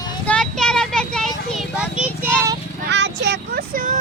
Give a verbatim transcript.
તો અત્યારે અમે જઈ છીએ બગીચે. આ છે કુસુમ.